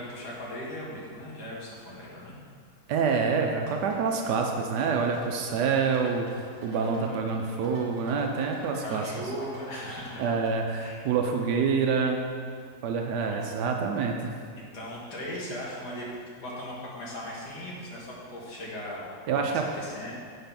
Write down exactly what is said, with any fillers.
Puxar quadrilha é bonito, né? Já é o sanfoneiro, né? É, vai tocar aquelas clássicas, né? Olha pro céu, o balão tá pegando fogo, né? Tem aquelas clássicas. É, pula fogueira, olha, é, exatamente. Então, três, você acha que botar uma pra começar mais simples, né? Só pro povo chegar... Eu acho que a...